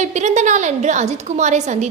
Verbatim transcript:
பிறந்த நாள் அன்று அஜித்குமாரை சந்தித்து